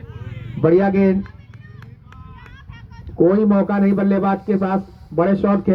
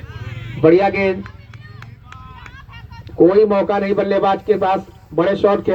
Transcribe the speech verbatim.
बढ़िया गेंद, कोई मौका नहीं बल्लेबाज के पास बड़े शॉट